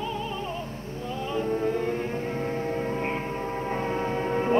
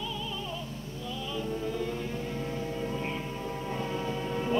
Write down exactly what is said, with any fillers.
(no speech)